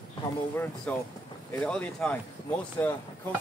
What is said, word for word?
come over. So at all the time, most uh, coast